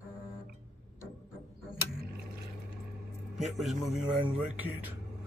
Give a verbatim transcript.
It was moving around wicked.